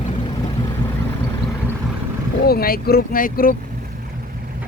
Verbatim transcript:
Oh, ngay group, ngay group.